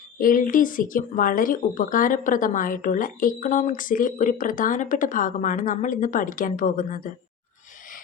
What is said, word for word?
L D സിക്കും വളരെ ഉപകാരപ്രദമായിട്ടുള്ള എക്കണോമിക്സിലെ ഒരു പ്രധാനപ്പെട്ട ഭാഗമാണ് നമ്മൾ ഇന്ന് പഠിക്കാൻ പോകുന്നത്.